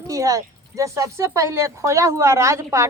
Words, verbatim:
की है जो सबसे पहले खोया हुआ राजपाट